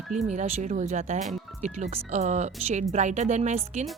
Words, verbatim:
मेरा शेड हो जाता है and it looks shade brighter then my skin.